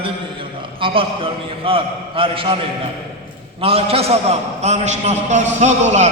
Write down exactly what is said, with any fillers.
dünyada abad görünü yıxar, pərişan edər. Nakəs adam danışmaqdan sad olar.